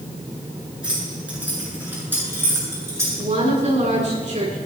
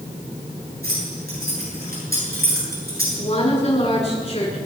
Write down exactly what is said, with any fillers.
One of the large church